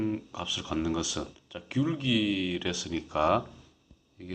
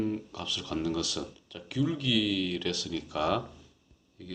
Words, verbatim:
값을 갖는 것은 자 귤기를 했으니까